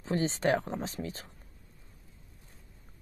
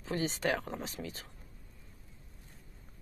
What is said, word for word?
분리스타야 남았습니다.